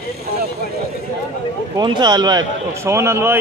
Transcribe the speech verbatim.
कौन सा हलवा है? सोन हलवा